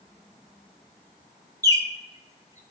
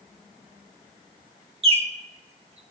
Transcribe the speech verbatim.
(no speech)